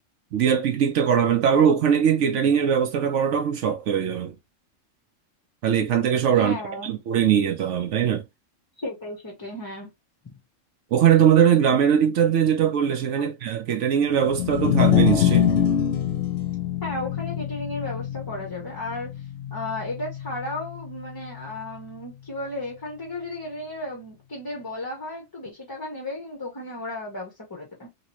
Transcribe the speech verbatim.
দিয়ে আর পিকনিকটা করাবেন, তারপর ওখানে গিয়ে কেটারিং এর ব্যবস্থাটা করাটা খুব শক্ত হয়ে যাবে। তাহলে এখান থেকে সব রান্না হ্যাঁ, করে নিয়ে যেতে হবে, তাই না? সেটাই সেটাই, হ্যাঁ। ওখানে তোমাদের ওই গ্রামের ওই দিকটাতে যেটা বললে, সেখানে কেটারিং এর ব্যবস্থা তো থাকবে নিশ্চয়ই। হ্যাঁ, ওখানে কেটারিং এর ব্যবস্থা করা যাবে। আর আহ, এটা ছাড়াও মানে আম, কি বলে, এখান থেকেও যদি কেটারিং এর কিদের বলা হয়, একটু বেশি টাকা নেবে, কিন্তু ওখানে ওরা ব্যবস্থা করে দেবে।